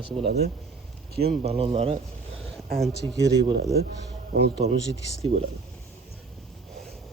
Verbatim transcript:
bo'ladi. Keyin balonlari ancha yirik bo'ladi. olti tomon yetkizli bo'ladi.